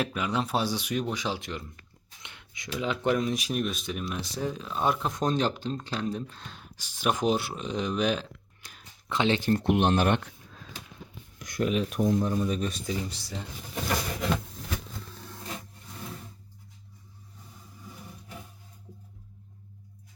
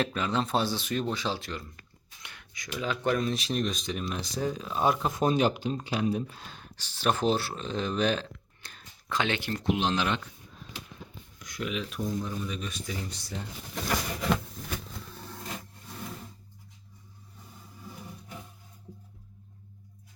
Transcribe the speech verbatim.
Tekrardan fazla suyu boşaltıyorum. Şöyle akvaryumun içini göstereyim ben size. Arka fon yaptım kendim. Strafor ve kalekim kullanarak. Şöyle tohumlarımı da göstereyim size.